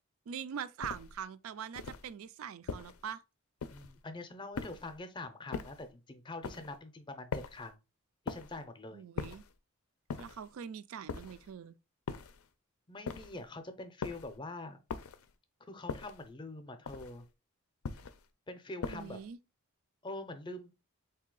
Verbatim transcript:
นิ่งมาสามครั้งแปลว่าน่าจะเป็นนิสัยเขาแล้วปะอันนี้ฉันเล่าให้เธอฟังแค่สามครั้งนะแต่จริงๆเท่าที่ฉันนับจริงๆประมาณเจ็ดครั้งที่ฉันจ่ายหมดเลยแล้วเขาเคยมีจ่ายบ้างไหมเธอไม่มีอ่ะเขาจะเป็นฟิลแบบว่าคือเขาทำเหมือนลืมอ่ะเธอเป็นฟิลทำแบบโอ้เหมือนลืม